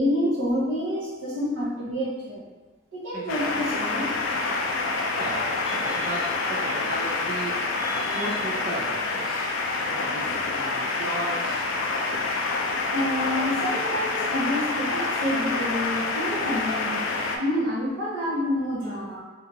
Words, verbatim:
Aliens always doesn't have to be a threat. We can predict the sun. Yeah, that okay, that would be two predators. Yes, uh, claws. Uh, sometimes I just predicts everything too convenient. I mean, alpha lab no drama.